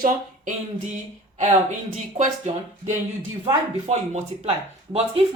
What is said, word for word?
in the um in the question, then you divide before you multiply. But if